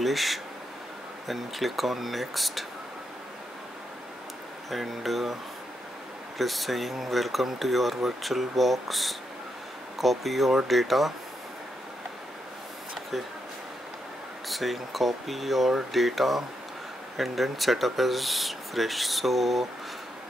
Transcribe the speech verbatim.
English, then click on next and uh, it is saying welcome to your VirtualBox, copy your data. Okay, it's saying copy your data and then set up as fresh. So